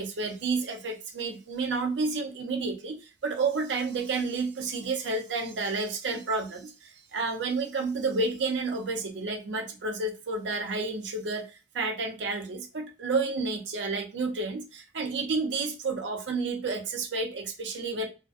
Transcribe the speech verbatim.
where these effects may, may not be seen immediately, but over time they can lead to serious health and uh, lifestyle problems. Uh, when we come to the weight gain and obesity, like much processed food are high in sugar, fat, and calories, but low in nature, like nutrients. And eating these food often lead to excess weight, especially when